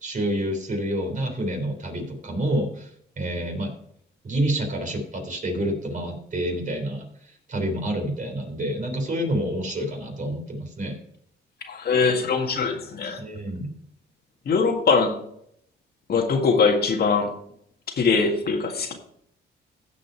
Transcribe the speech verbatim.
周遊するような船の旅とかも、えーまあ、ギリシャから出発してぐるっと回ってみたいな旅もあるみたいなんで、なんかそういうのも面白いかなとは思ってますね。へえ、それ面白いですね。うん。ヨーロッパはどこが一番綺麗っていうか好き？